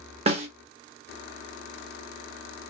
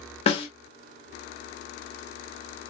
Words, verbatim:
(no speech)